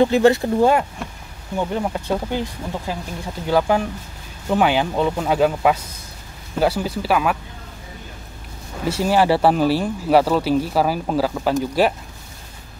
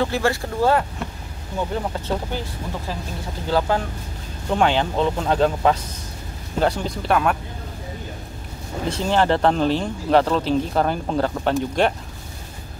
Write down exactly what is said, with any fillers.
Untuk di baris kedua mobil emang kecil, tapi untuk yang tinggi seratus tujuh puluh delapan lumayan, walaupun agak ngepas, nggak sempit-sempit amat. Di sini ada tunneling, nggak terlalu tinggi karena ini penggerak depan juga.